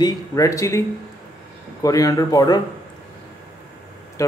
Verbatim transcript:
red chili, coriander powder,